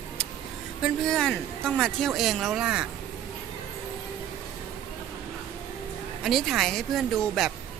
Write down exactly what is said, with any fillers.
เพื่อนๆต้องมาเที่ยวเองแล้วล่ะอันนี้ถ่ายให้เพื่อนดูแบบ